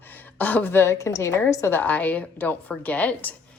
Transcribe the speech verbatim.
of the container so that I don't forget